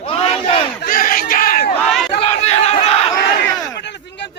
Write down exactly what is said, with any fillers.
வாழ்க!